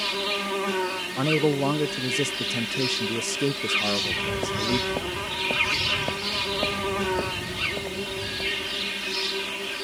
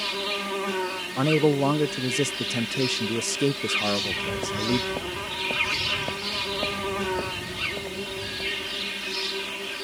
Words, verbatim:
Unable longer to resist the temptation to escape this horrible place, I leave